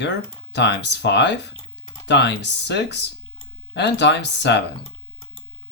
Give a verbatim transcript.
here times five times six and times seven.